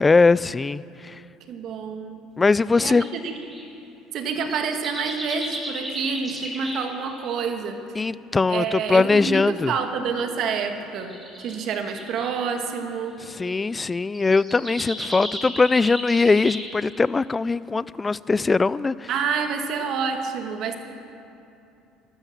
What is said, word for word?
É, sim. Que bom. Mas e É, você? você tem que, você tem que aparecer mais vezes por aqui, a gente tem que marcar alguma coisa. Então, eu tô É, eu sinto muita planejando. falta da nossa época, que a gente era mais próximo. Sim, sim, eu também sinto falta. Eu tô planejando ir aí, a gente pode até marcar um reencontro com o nosso terceirão, né? Ai, vai ser ótimo. Vai